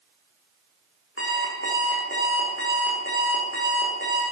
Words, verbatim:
(no speech)